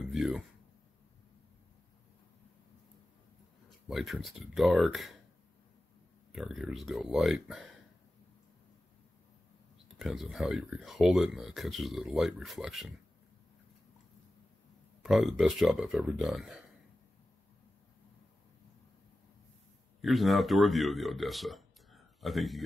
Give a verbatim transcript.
view. Light turns to dark. Dark areas go light. Depends on how you hold it, and it catches the light reflection. Probably the best job I've ever done. Here's an outdoor view of the Odessa. I think you